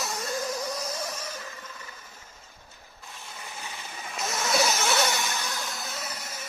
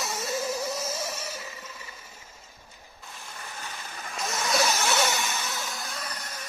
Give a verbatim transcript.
(no speech)